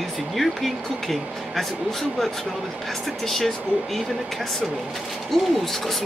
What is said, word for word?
Used in European cooking, as it also works well with pasta dishes or even a casserole. Ooh, it's got some